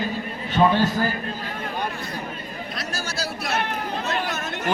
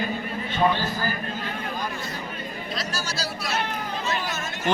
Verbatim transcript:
short এসে